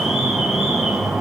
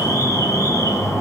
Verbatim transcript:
(no speech)